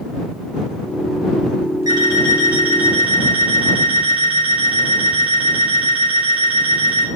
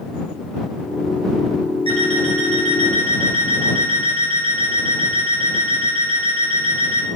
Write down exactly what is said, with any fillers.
(no speech)